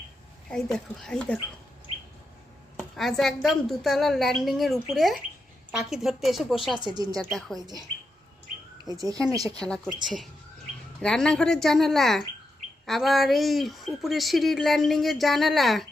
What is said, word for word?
এই দেখো এই দেখো আজ একদম দুতলার ল্যান্ডিংয়ের উপরে পাখি ধরতে এসে বসে আছে জিঞ্জার। দেখো এই যে এই যে এখানে এসে খেলা করছে। রান্নাঘরের জানালা, আবার এই উপরে সিঁড়ির ল্যান্ডিংয়ের জানালা,